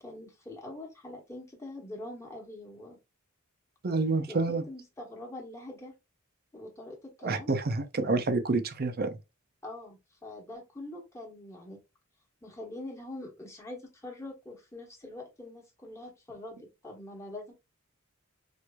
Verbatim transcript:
كان في الأول حلقتين كده دراما أوي و أيوه وكنت فعلًا. مستغربة اللهجة وطريقة الكلام. كان أول حاجة كوري تشوفيها فعلًا. آه، فده كلّه كان يعني مخلّيني اللي هو مش عايزة أتفرّج وفي نفس الوقت الناس كلّها اتفرّجت، طب ما أنا لازم